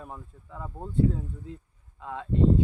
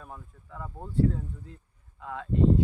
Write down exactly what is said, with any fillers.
মানুষের, তারা বলছিলেন যদি এই